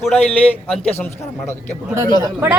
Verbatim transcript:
ಕೂಡ ಇಲ್ಲಿ ಅಂತ್ಯ ಸಂಸ್ಕಾರ ಮಾಡೋದಕ್ಕೆ